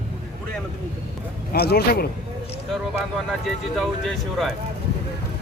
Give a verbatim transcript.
पुढे या ना तुम्ही. हा जोर से बोलो. सर्व बांधवांना जय जिजाऊ जय शिवराय.